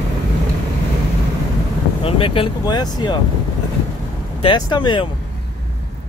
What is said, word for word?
O mecânico bom é assim, ó. Testa mesmo.